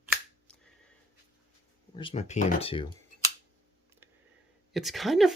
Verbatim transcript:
Where's my P M two? It's kind of